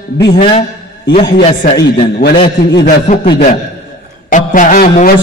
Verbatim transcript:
بها يحيا سعيدا، ولكن إذا فقد الطعام